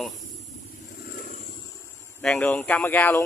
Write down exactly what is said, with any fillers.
Đèn đường camera luôn.